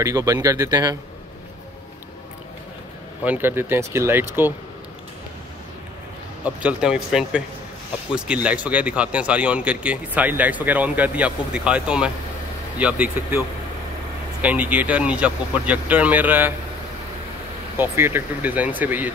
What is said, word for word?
गाड़ी को बंद कर देते हैं, ऑन कर देते हैं इसकी लाइट्स को। अब चलते हैं फ्रंट पे, आपको इसकी लाइट्स वगैरह दिखाते हैं सारी ऑन करके। सारी लाइट्स वगैरह ऑन कर दी, आपको दिखा देता हूँ मैं। ये आप देख सकते हो इसका इंडिकेटर, नीचे आपको प्रोजेक्टर मिल रहा है, कॉफ़ी अट्रैक्टिव डिज़ाइन से भैया